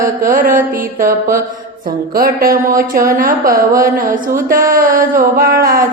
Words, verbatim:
करती तप, संकट मोचन पवन सुत जो बाळा